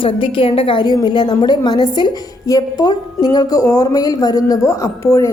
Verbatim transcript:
ശ്രദ്ധിക്കേണ്ട കാര്യവുമില്ല. നമ്മുടെ മനസ്സിൽ എപ്പോൾ നിങ്ങൾക്ക് ഓർമ്മയിൽ വരുന്നുവോ അപ്പോഴെല്ലാം